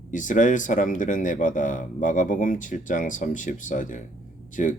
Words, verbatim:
이스라엘 사람들은 내받아 마가복음 칠 장 삼십사 절 즉